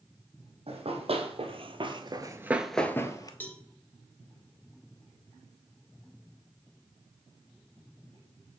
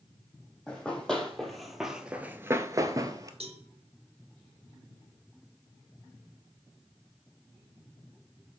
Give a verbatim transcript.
(no speech)